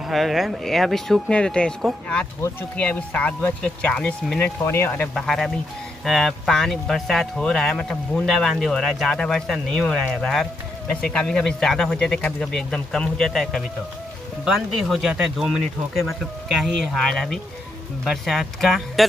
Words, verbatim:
है अभी सूखने देते हैं इसको। रात हो चुकी है, अभी सात बज के चालीस मिनट हो रही है और बाहर अभी आ, पानी बरसात हो रहा है, मतलब बूंदाबांदी हो रहा है, ज़्यादा बरसात नहीं हो रहा है बाहर। वैसे कभी कभी ज़्यादा हो जाता है, कभी कभी एकदम कम हो जाता है, कभी तो बंद ही हो जाता है दो मिनट होके, मतलब क्या ही हाल है अभी बरसात का।